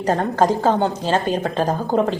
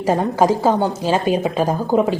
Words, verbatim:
தலம் கதிர்காமம் என பெயர் பெற்றதாக கூறப்படுகிறது.